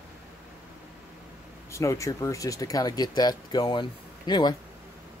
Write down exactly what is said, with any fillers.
snow troopers just to kind of get that going. Anyway,